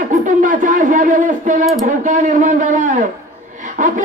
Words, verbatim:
कुटुंबाचा या व्यवस्थेला धोका निर्माण झाला आहे.